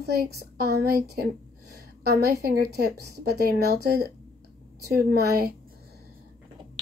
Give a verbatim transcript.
flakes on my tip on my fingertips, but they melted to my